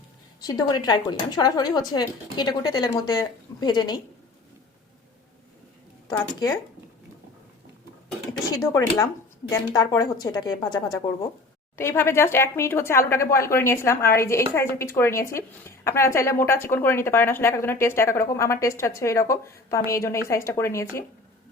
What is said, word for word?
সিদ্ধ করে ট্রাই করি। আমি সরাসরি হচ্ছে কেটে কুটে তেলের মধ্যে ভেজে নিই। তো আজকে একটু সিদ্ধ করে নিলাম, দেন তারপরে হচ্ছে এটাকে ভাজা ভাজা করব। তো এইভাবে জাস্ট এক মিনিট হচ্ছে আলুটাকে বয়েল করে নিয়েছিলাম। আর এই যে এই সাইজের পিচ করে নিয়েছি। আপনারা চাইলে মোটা চিকন করে নিতে পারেন, আসলে এক একজনের টেস্ট এক এক রকম। আমার টেস্ট হচ্ছে এরকম, তো আমি এই জন্য এই সাইজটা করে নিয়েছি।